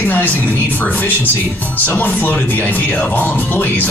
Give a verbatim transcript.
Recognizing the need for efficiency, someone floated the idea of all employees